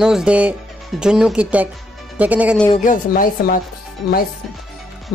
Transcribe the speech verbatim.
Those day Junnu ki tech taken a new girls my smart my